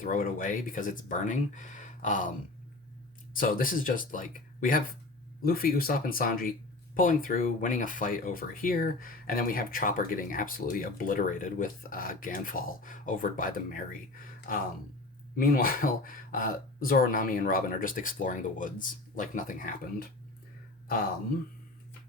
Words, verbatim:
throw it away because it's burning. Um, so this is just like, we have Luffy, Usopp, and Sanji pulling through, winning a fight over here, and then we have Chopper getting absolutely obliterated with uh, Ganfall over by the Mary. Um, meanwhile, uh, Zoro, Nami, and Robin are just exploring the woods like nothing happened. Um,